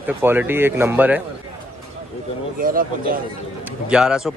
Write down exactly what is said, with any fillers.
तो क्वालिटी एक नंबर है। ग्यारह सौ